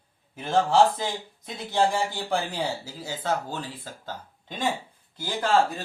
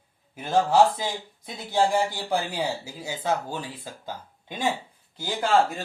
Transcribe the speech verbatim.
विरोधाभास से सिद्ध किया गया कि ये परिमेय है, लेकिन ऐसा हो नहीं सकता। ठीक है कि ये का